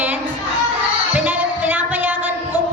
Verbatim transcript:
Pinapayagan ko